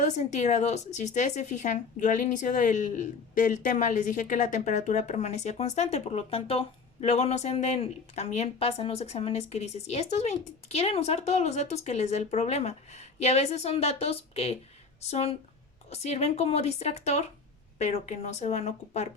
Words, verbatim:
centígrados, si ustedes se fijan, yo al inicio del, del tema les dije que la temperatura permanecía constante, por lo tanto, luego no se anden, también pasan los exámenes que dices, y estos veinte quieren usar todos los datos que les dé el problema, y a veces son datos que son, sirven como distractor, pero que no se van a ocupar